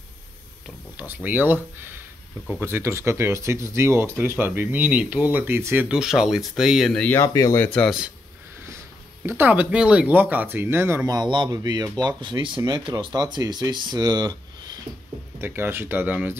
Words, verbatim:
tur būtu tās liela. Tur kaut kur citur skatījos citus dzīvokļus, tur vispār bija mīnī toaletītes, iet dušā līdz tejienei jāpieliecās. Nu tā, bet mīlīga lokācija, nenormāli labi bija blakus visi metro stacijas, viss tā kā šitādā mēs